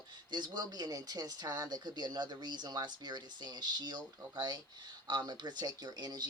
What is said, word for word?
This will be an intense time. That could be another reason why Spirit is saying shield, okay? Um, and protect your energy.